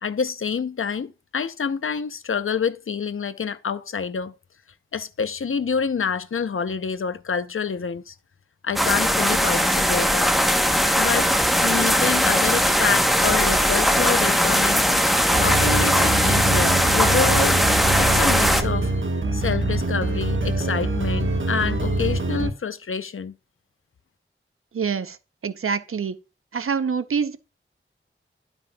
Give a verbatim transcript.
At the same time, I sometimes struggle with feeling like an outsider, especially during national holidays or cultural events. I can't fully participate, but meeting others at or virtual restaurants gives a mix of self discovery, excitement, and occasional frustration. Yes, exactly. I have noticed